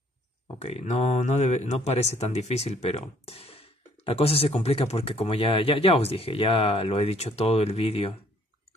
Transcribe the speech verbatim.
Ok, no, no, debe, no parece tan difícil, pero la cosa se complica porque como ya, ya, ya os dije, ya lo he dicho todo el vídeo.